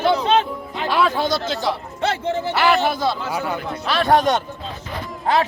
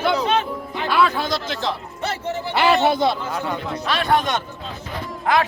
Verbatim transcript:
আট হাজার টাকা আট হাজার আট হাজার আট হাজার আট